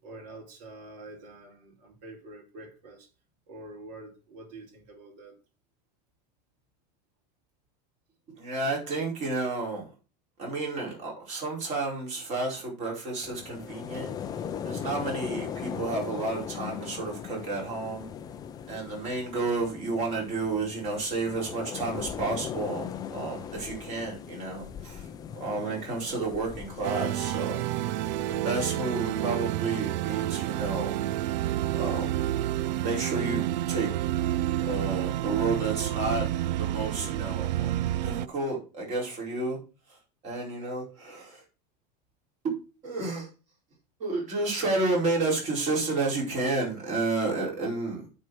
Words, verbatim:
going outside and, and pay for a breakfast, or what, what do you think about that? Yeah, I think, you know, I mean, uh, sometimes fast food breakfast is convenient because not many people have a lot of time to sort of cook at home. And the main goal of you want to do is, you know, save as much time as possible um, if you can, you know, uh, when it comes to the working class. So the best move would probably be to, you know, um, make sure you take uh, the road that's not the most, you know, difficult, I guess, for you. And, you know, just try to remain as consistent as you can. Uh, and